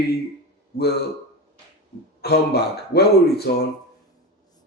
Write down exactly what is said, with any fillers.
We will come back. When we return,